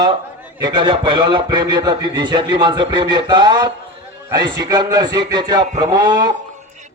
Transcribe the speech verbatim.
एखाद्या पैलवानला प्रेम देतात ती देशातली माणसं प्रेम देतात आणि सिकंदर शेख त्याच्या प्रमुख